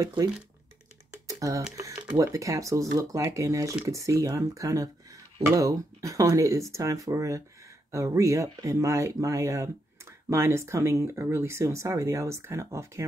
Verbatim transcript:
quickly uh, what the capsules look like. And as you can see, I'm kind of low on it. It's time for a, a re-up, and my, my um, mine is coming really soon. Sorry, I was kind of off camera.